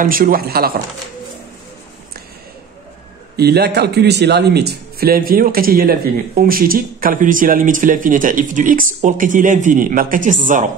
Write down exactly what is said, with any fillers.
غنمشيو لواحد الحاله اخرى. الا كالكوليتي لا ليميت في الانفيني ولقيتي هي لانفيني، ومشيتي كالكوليتي لا ليميت في الانفيني تاع اف دو اكس ولقيتي لانفيني ما لقيتيش الزيرو،